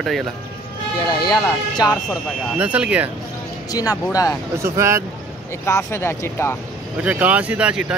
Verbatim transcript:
ये ये चार सौ रुपए का। नस्ल क्या है? चीना बूढ़ा है। सफेद एक काफिद है चिट्टा। अच्छा कहाँ सीधा चिट्टा